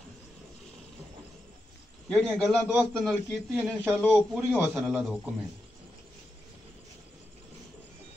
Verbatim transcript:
ਜਿਹੜੀਆਂ ਗੱਲਾਂ ਦੋਸਤ ਨਾਲ ਕੀਤੀਆਂ ਨੇ ਇਨਸ਼ਾਅੱਲਾ ਉਹ ਪੂਰੀਆਂ ਹੋ ਸਨ ਅੱਲਾਹ ਦਾ ਹੁਕਮ ਹੈ।